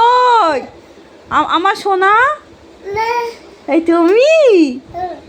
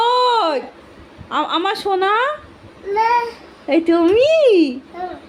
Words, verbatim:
আমার সোনা এই তুমি